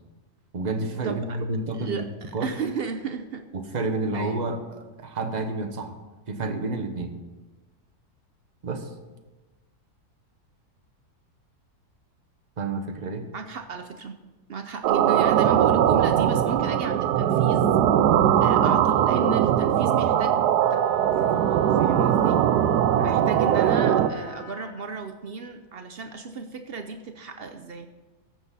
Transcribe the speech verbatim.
وبجد في فرق طب بين اللي هو بينتقد لا. الانتقاد، وفي فرق بين اللي هو ايوه. حد عادي بينصحه، في فرق بين الاتنين. بس فاهم الفكرة ايه؟ معاك حق على فكرة، معاك حق جدا. يعني انا دايما بقول الجملة دي، بس ممكن اجي عند التنفيذ آه، اعطل، لان التنفيذ بيحتاج تجربة. فاهم قصدي؟ محتاج ان انا آه، اجرب مرة واتنين علشان اشوف الفكرة دي بتتحقق ازاي.